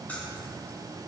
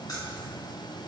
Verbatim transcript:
(no speech)